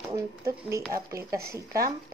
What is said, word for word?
untuk diaplikasikan